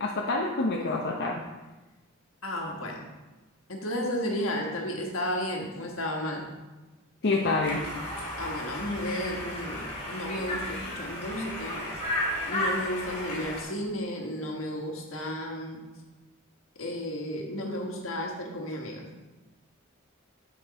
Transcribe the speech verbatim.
Hasta tarde, pues me quedo hasta tarde. Ah, bueno. Entonces eso sería, está bi- estaba bien o estaba mal. Sí, está bien. Ah, bueno, a mí ver, no me gusta escuchar música, no me gusta salir al cine, no me gusta, eh, no me gusta estar con mis amigas.